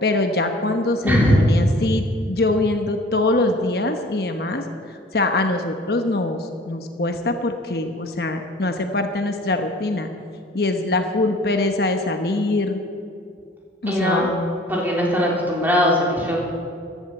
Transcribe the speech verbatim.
pero ya cuando se pone así lloviendo todos los días y demás, o sea, a nosotros nos, nos cuesta porque, o sea, no hace parte de nuestra rutina y es la full pereza de salir, o Y sea, no, porque no están acostumbrados, sé yo.